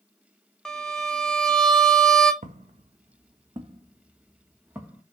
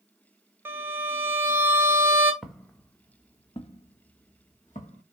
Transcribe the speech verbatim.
(no speech)